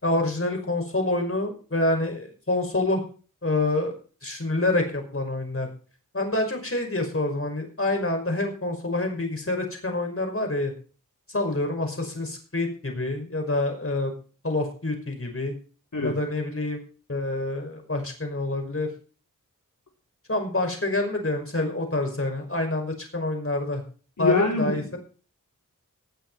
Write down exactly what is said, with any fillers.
Ya, orijinali konsol oyunu ve, yani, konsolu, ııı, düşünülerek yapılan oyunlar. Ben daha çok şey diye sordum, hani, aynı anda hem konsola hem bilgisayara çıkan oyunlar var ya, sallıyorum Assassin's Creed gibi ya da, eee, Call of Duty gibi ya da Evet. ne bileyim, eee, başka ne olabilir? Şu an başka gelmedi ya, misal o tarz yani aynı anda çıkan oyunlarda. Tarih mi daha Yani iyisi?